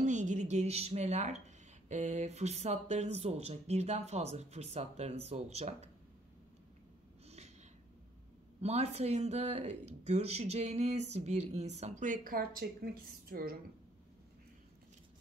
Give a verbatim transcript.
Bununla ilgili gelişmeler, e, fırsatlarınız olacak. Birden fazla fırsatlarınız olacak. Mart ayında görüşeceğiniz bir insan. Buraya kart çekmek istiyorum.